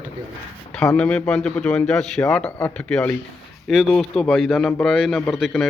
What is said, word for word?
ਅਠਾਨਵੇਂ ਪੰਜ ਪਚਵੰਜਾ ਛਿਆਹਠ ਅੱਠ ਇਕਤਾਲੀ। ਇਹ ਦੋਸਤੋ ਬਾਈ ਦਾ ਨੰਬਰ ਆ, ਇਹ ਨੰਬਰ ਤੇ ਕਨੈਕਟ